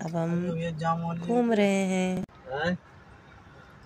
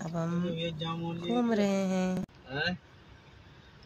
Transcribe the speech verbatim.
अब हम घूम रहे हैं।